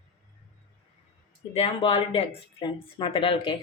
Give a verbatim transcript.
ఇదేం boiled eggs friends మా పిల్లలకి.